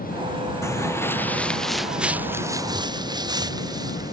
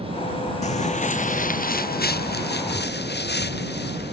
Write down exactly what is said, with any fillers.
(no speech)